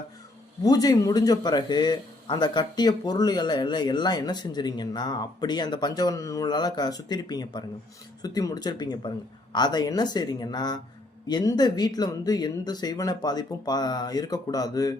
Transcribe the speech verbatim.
பூஜை முடிஞ்ச பிறகு அந்த கட்டிய பொருள்களை எல்லாம் எல்லாம் என்ன செஞ்சுறீங்கன்னா அப்படியே அந்த பஞ்சவர்ண நூலால் க சுற்றிருப்பீங்க பாருங்கள், சுற்றி முடிச்சிருப்பீங்க பாருங்கள். அதை என்ன செய்றீங்கன்னா, எந்த வீட்டில் வந்து எந்த செய்வன பாதிப்பும் பா இருக்கக்கூடாது